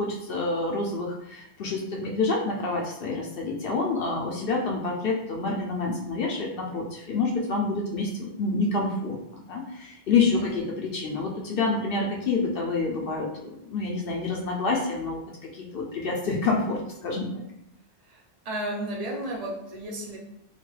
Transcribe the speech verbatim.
Хочется розовых пушистых медвежат на кровати своей рассадить, а он а, у себя там портрет Мэрилина Мэнсона вешает напротив, и, может быть, вам будет вместе ну, некомфортно, да? Или еще какие-то причины. Вот у тебя, например, какие бытовые бывают, ну, я не знаю, не разногласия, но хоть какие-то вот препятствия к комфорту, скажем так. А, наверное, вот если